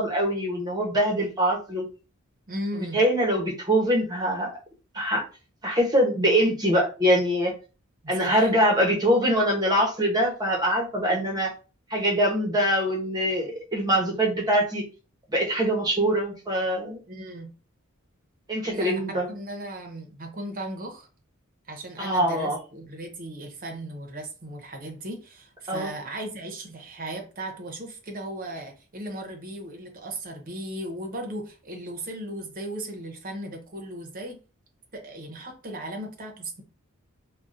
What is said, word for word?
أوي وإن هو اتبهدل في عصره، إمم. فبيتهيأ لي أنا لو بيتهوفن ه ه هاحس بقيمتي بقى، يعني أنا صح. هارجع أبقى بيتهوفن وأنا من العصر ده، فهابقى عارفة بقى إن أنا حاجة جامدة وإن المعزوفات بتاعتي بقت حاجة مشهورة، ف إمم. أنتِ لا هتبقي أنا مين حابة طيب؟ إن أنا هاكون فان جوخ، عشان أنا درست آه. already الفن والرسم والحاجات دي، آه. فعايزة أعيش الحياة بتاعته وأشوف كده هو إيه اللي مَر بيه وإيه اللي اتأثّر بيه، وبرضه اللي وصل له إزاي وصل للفن ده كُلّه وإزاي ت يعني حَط العلامة بتاعته س